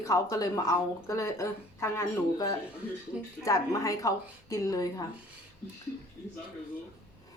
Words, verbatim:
เขาก็เลยมาเอาก็เลยเออทางงานหนูก็จัดมาให้เขากินเลยค่ะ